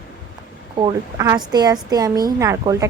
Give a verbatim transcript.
হাসতে হাসতে আমি নারকোলটা